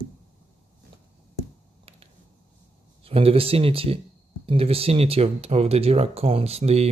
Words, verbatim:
So in the vicinity, in the vicinity of, of the Dirac cones, the